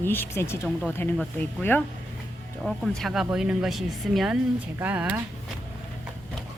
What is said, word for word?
이십 센티미터 정도 되는 것도 있고요. 조금 작아 보이는 것이 있으면 제가